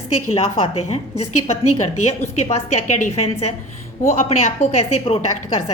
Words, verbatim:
के खिलाफ आते हैं, जिसकी पत्नी करती है, उसके पास क्या क्या डिफेंस है, वो अपने आप को कैसे प्रोटेक्ट कर सकता है।